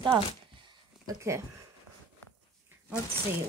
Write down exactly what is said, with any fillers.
stuff. Okay. Let's see.